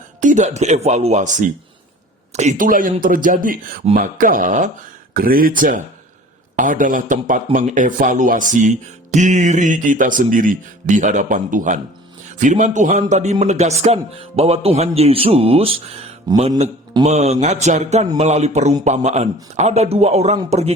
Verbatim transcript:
tidak dievaluasi. Itulah yang terjadi. Maka gereja adalah tempat mengevaluasi diri kita sendiri di hadapan Tuhan. Firman Tuhan tadi menegaskan bahwa Tuhan Yesus mengajarkan melalui perumpamaan. Ada dua orang pergi